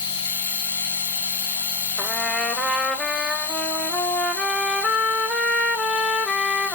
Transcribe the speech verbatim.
(no speech)